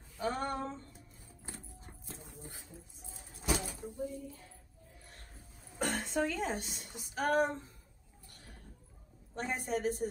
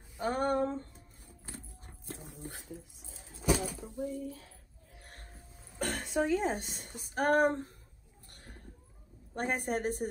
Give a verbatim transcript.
Um, I'll move this out the way. So yes, um, like I said, this is